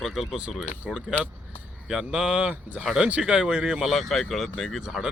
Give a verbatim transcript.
प्रकल्प सुरू आहे. थोडक्यात यांना झाडांशी काय वैर आहे मला काय कळत नाही की झाडं